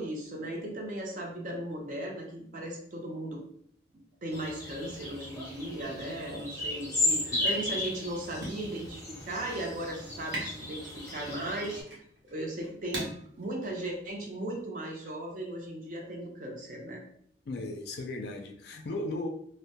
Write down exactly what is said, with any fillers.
isso, né. E tem também essa vida moderna que parece que todo mundo tem mais câncer hoje em dia, né, não sei se antes a gente não sabia identificar e agora sabe se identificar mais. Eu sei que tem muita gente muito mais jovem hoje em dia tendo câncer, né. É, isso é verdade. No no